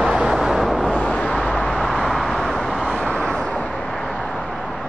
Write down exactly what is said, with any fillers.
(no speech)